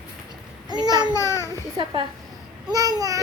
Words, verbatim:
Isa pa. Isa pa.